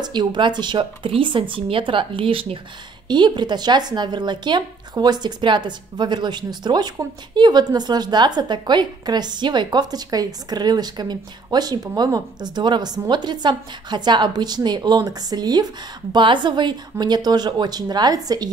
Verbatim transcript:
и убрать еще три сантиметра лишних. И притачать на оверлоке, хвостик спрятать в оверлочную строчку и вот наслаждаться такой красивой кофточкой с крылышками. Очень, по-моему, здорово смотрится, хотя обычный лонг-слив, базовый, мне тоже очень нравится. И